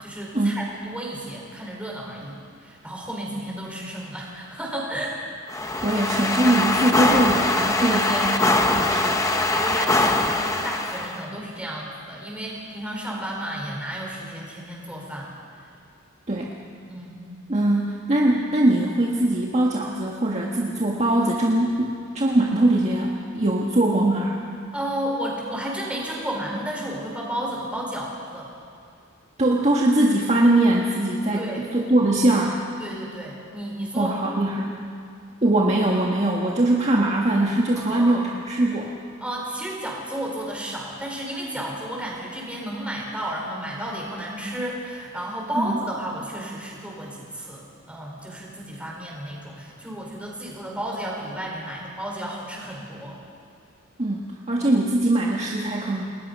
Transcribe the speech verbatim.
就是菜多一些，看着热闹而已。然后后面几天都吃剩的。我也是，这里去都是这个天。大学生可能都是这样子的，因为平常上班嘛，也哪有时间天天做饭。对。嗯。嗯，那那你会自己包饺子或者自己做包子、蒸蒸馒头这些有做过吗？呃，我我还真没蒸过馒头，但是我会包包子和包饺子。都都是自己发的面，自己在做做的馅儿。对对对，你你做好厉害。我没有，我没有，我就是怕麻烦，就从来没有尝试过。呃，其实饺子我做的少，但是因为饺子我感觉这边能买到，然后买到的也不难吃。然后包子的话，我确实是做过几次，嗯，就是自己发面的那种，就是我觉得自己做的包子要比外面买的包子要好吃很多。嗯，而且你自己买的食材可能